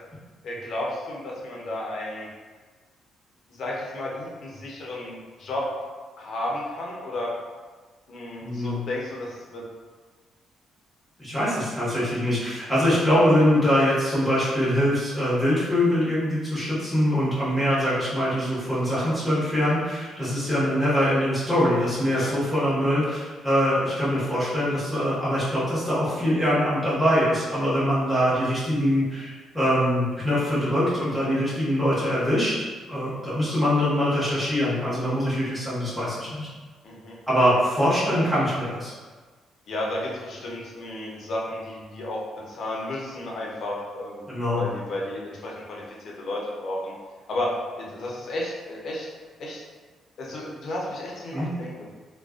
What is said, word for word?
Äh, glaubst du, dass man da einen, sag ich mal, guten, sicheren Job haben kann? Oder mh, so denkst du, das wird... Ich weiß es tatsächlich nicht. Also ich glaube, wenn du da jetzt zum Beispiel hilfst, äh, Wildvögel irgendwie zu schützen und am Meer, sag ich mal, die so von Sachen zu entfernen, das ist ja eine never-ending Story. Das Meer ist so voller Müll. Äh, ich kann mir vorstellen, dass, äh, aber ich glaube, dass da auch viel Ehrenamt dabei ist. Aber wenn man da die richtigen ähm, Knöpfe drückt und da die richtigen Leute erwischt, äh, da müsste man dann mal recherchieren. Also da muss ich wirklich sagen, das weiß ich nicht. Aber vorstellen kann ich mir das. Ja, da gibt es bestimmt mh, Sachen, die die auch bezahlen müssen, einfach, ähm, genau. weil, die, weil die entsprechend qualifizierte Leute brauchen. Aber das ist echt, echt, echt, also du hast mich echt zum Nachdenken